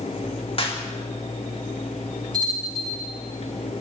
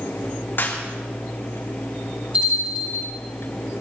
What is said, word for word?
(no speech)